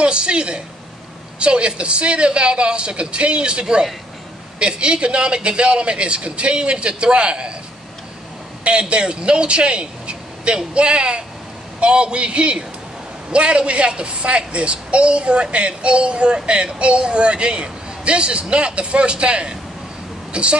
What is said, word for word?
going to see that. So if the city of Valdosta continues to grow, if economic development is continuing to thrive, and there's no change, then why are we here? Why do we have to fight this over and over and over again? This is not the first time.